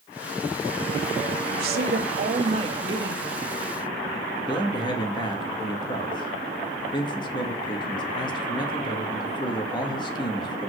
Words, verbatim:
Stayed up all night waiting for him. Glad to have him back at any price, Vincent's medical patrons asked for nothing better than to further all his schemes for